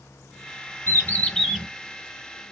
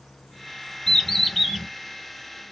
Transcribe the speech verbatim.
(no speech)